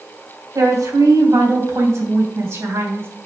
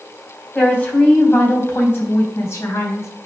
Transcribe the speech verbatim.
There are three vital points of weakness, Your Highness.